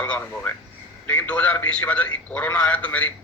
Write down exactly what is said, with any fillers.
का अनुभव है। लेकिन दो हज़ार बीस के बाद जब कोरोना आया तो मेरी